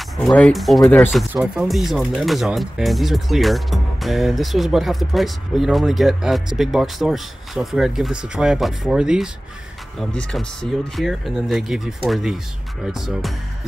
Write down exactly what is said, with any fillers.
right over there. So, so I found these on Amazon, and these are clear, and this was about half the price what you normally get at the big box stores. So I figured I'd give this a try. I bought four of these. Um, these come sealed here, and then they give you four of these, right? So